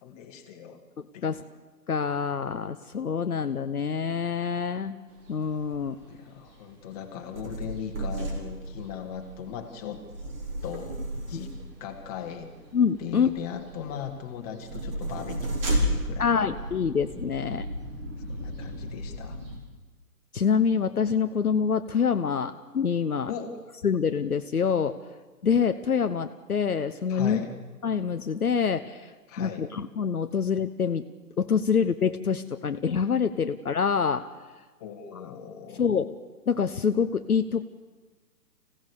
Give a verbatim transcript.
勘弁してよっていう。そっかそっか、そうなんだね。うん。いや、本当だからゴールデンウィークは沖縄と、まあちょっと実家帰っうんうて、で、ん。あとまあ友達とちょっとバーベキューするぐらいの、ああ、いいですね。そんな感じでした。ちなみに私の子供は富山に今お、住んでるんですよ。で、富山ってそのニューヨークはい、タイムズでなんかはい。日本の訪れてみ、訪れるべき都市とかに選ばれてるから、おそう、だからすごくいいと